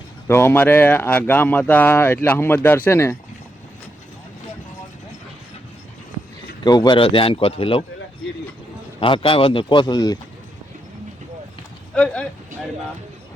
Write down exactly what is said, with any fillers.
તો અમારે આ ગામ હતા એટલા સમજદાર છે ને કે ઉભા રહ્યો ધ્યાન કોથળી લઉં. હા કાંઈ વાંધો કોથળી